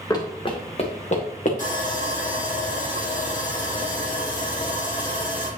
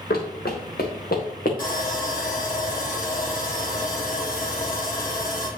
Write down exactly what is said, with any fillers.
(no speech)